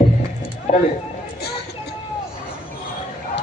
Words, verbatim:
चलिए